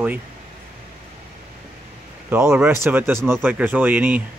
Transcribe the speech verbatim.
But all the rest of it doesn't look like there's really any